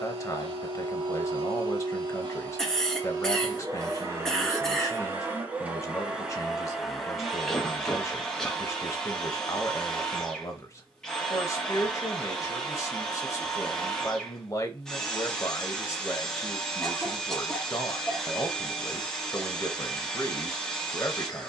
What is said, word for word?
At that time had taken place in all Western countries, that rapid expansion in the use of machines and those notable changes in industrial organization which distinguish our era from all others. For a spiritual nature receives its form by the enlightenment whereby it is led to adhere to the Word of God, and ultimately, though in different degrees, to every kind